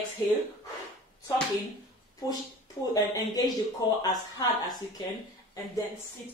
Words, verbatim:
Exhale, tuck in, push, pull, and engage the core as hard as you can, and then sit